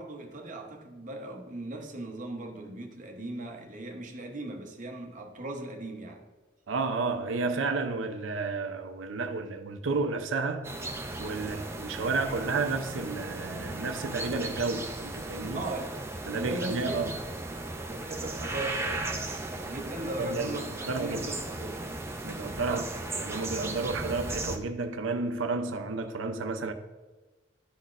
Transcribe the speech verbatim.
برضه ايطاليا اعتقد بقى نفس النظام برضه، البيوت القديمه اللي هي مش القديمه بس هي على الطراز القديم يعني. اه اه هي فعلا وال... وال... وال... والطرق نفسها وال- والشوارع كلها نفس ال... نفس تقريبا الجو، فاهمني؟ اه فده زي ما بيخليها بيقولوا اه بتحب الحضاره جدا، جدا بيقدرها جدا، بيقدرها يعني هم بيقدروا الحضاره بتاعتهم جدا. كمان فرنسا، عندك فرنسا مثلا